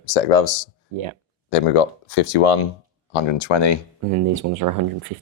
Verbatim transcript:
set of gloves. Yeah. Then we've got fifty-one, one hundred twenty. And then these ones are one hundred fifty.